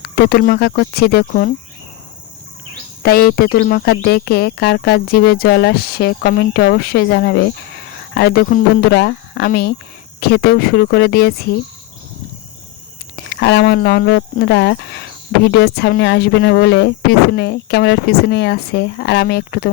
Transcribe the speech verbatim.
তেঁতুল মাখা করছি দেখুন। তাই এই তেঁতুল মাখা দেখে কার কার জিভে জল আসছে কমেন্টে অবশ্যই জানাবে। আর দেখুন বন্ধুরা, আমি খেতেও শুরু করে দিয়েছি। আর আমার ননদরা ভিডিওর সামনে আসবে না বলে পিছনে ক্যামেরার পিছনেই আছে, আর আমি একটু